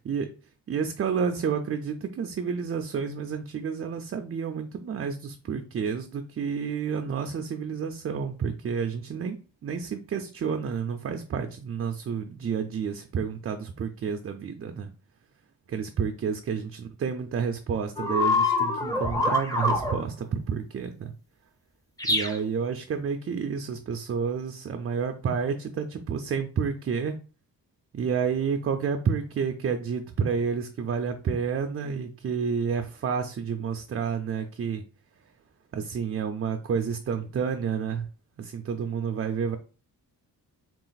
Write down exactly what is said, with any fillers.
E, e esse que é o lance, eu acredito que as civilizações mais antigas elas sabiam muito mais dos porquês do que a nossa civilização, porque a gente nem, nem se questiona, né? Não faz parte do nosso dia a dia se perguntar dos porquês da vida, né? Aqueles porquês que a gente não tem muita resposta, daí a gente tem que encontrar uma resposta pro porquê, né? E aí eu acho que é meio que isso, as pessoas, a maior parte tá tipo sem porquê. E aí, qualquer porquê que é dito para eles que vale a pena e que é fácil de mostrar, né, que assim é uma coisa instantânea, né? Assim todo mundo vai ver,